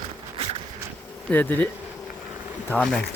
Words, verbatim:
얘들이 다음에